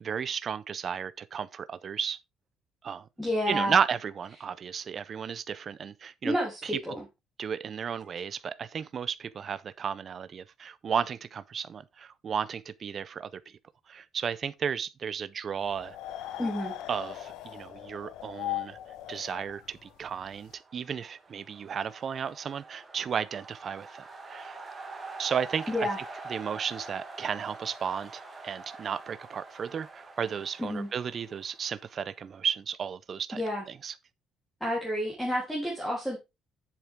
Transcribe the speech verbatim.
very strong desire to comfort others. Um, you know, Yeah, not everyone, obviously, everyone is different, and you know, most people people. do it in their own ways. But I think most people have the commonality of wanting to comfort someone, wanting to be there for other people. So I think there's there's a draw Mhm. of you know your own desire to be kind, even if maybe you had a falling out with someone, to identify with them. So I think I Yeah. think the emotions that can help us bond and not break apart further are those Mhm. vulnerability, those sympathetic emotions, all of those types of Yeah, things. I agree, and I think it's also